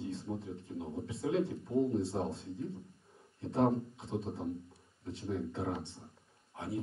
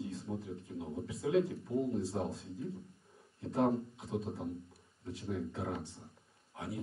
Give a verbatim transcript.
и смотрят кино. Вот представляете, полный зал сидит, и там кто-то там начинает драться. Они